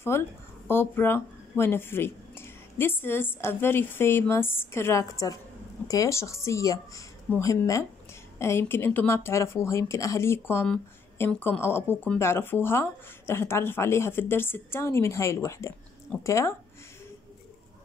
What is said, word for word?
Oprah Winfrey. This is a very famous character. okay شخصية مهمة. يمكن انتم ما بتعرفوها، يمكن اهاليكم امكم او ابوكم بيعرفوها. رح نتعرف عليها في الدرس الثاني من هاي الوحدة. اوكي